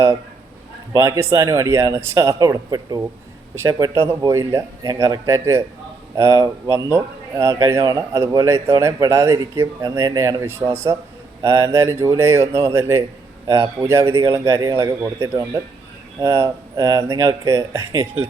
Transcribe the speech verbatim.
പാകിസ്ഥാനും അടിയാണ്, സാർ അവിടെ പെട്ടു. പക്ഷേ പെട്ടൊന്നും പോയില്ല, ഞാൻ കറക്റ്റായിട്ട് വന്നു കഴിഞ്ഞ തവണ. അതുപോലെ ഇത്തവണയും പെടാതിരിക്കും എന്ന് തന്നെയാണ് വിശ്വാസം. എന്തായാലും ജൂലൈ ഒന്ന് മുതൽ പൂജാവിധികളും കാര്യങ്ങളൊക്കെ കൊടുത്തിട്ടുണ്ട്. നിങ്ങൾക്ക്